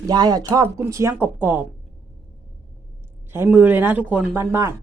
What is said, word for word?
ยายอ่ะชอบกุ้งเชียงกรอบๆใช้มือเลยนะทุกคนบ้านๆ